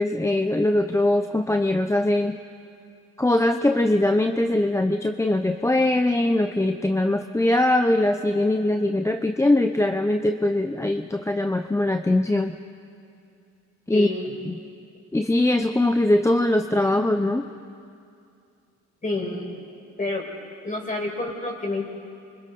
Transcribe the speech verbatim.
eh, los otros compañeros hacen cosas que precisamente se les han dicho que no se pueden o que tengan más cuidado y las siguen y las siguen repitiendo y claramente pues ahí toca llamar como la atención. Y, y sí, eso como que es de todos los trabajos, ¿no? Sí, pero no sé, a mí por lo que me